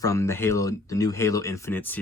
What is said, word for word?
from the Halo, the new Halo Infinite series.